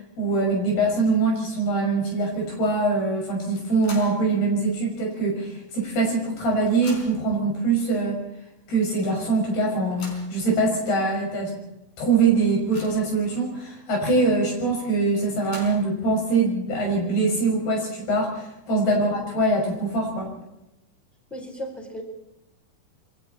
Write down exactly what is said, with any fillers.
ou avec des personnes au moins qui sont dans la même filière que toi, euh, enfin qui font au moins un peu les mêmes études, peut-être que c'est plus facile pour travailler, ils comprendront plus euh, que ces garçons en tout cas. Enfin, je sais pas si tu as trouvé des potentielles solutions. Après, euh, je pense que ça sert à rien de penser à les blesser ou quoi si tu pars. Pense d'abord à toi et à ton confort, quoi. Oui, c'est sûr, parce que